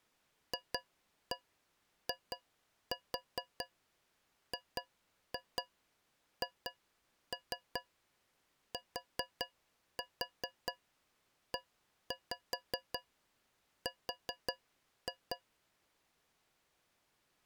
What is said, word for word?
(no speech)